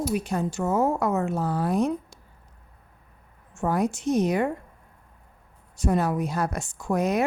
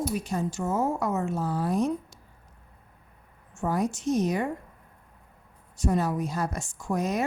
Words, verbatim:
we can draw our line right here. So now we have a square